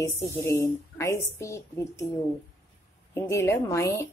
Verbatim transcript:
பேசுகிறேன். I speak with you. ஹிந்தியில் my